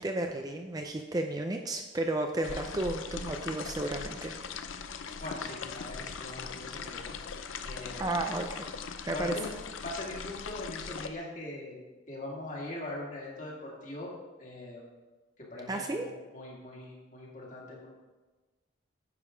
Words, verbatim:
de Berlín, me dijiste Múnich, pero tendrás tu, tus motivos seguramente. Bueno, sí, ah, ok, me parece. Va a ser que justo en estos días que, que vamos a ir, va a haber un evento deportivo eh, que para mí ¿Ah, es sí? muy, muy, muy, muy importante.